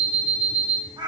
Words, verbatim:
(no speech)